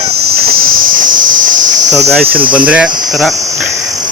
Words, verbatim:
so guys ಇಲ್ಲಿ ಬಂದರೆ ಥರ